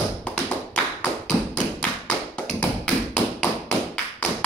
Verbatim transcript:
(no speech)